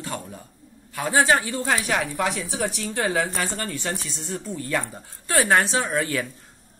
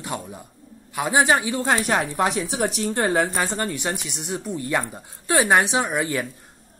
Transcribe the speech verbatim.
头了。好，那这样一路看下来，你发现这个基因对人男生跟女生其实是不一样的。对男生而言，